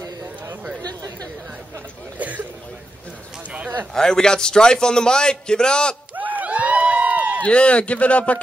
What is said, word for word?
All right, we got Strife on the mic. Give it up. Yeah, give it up.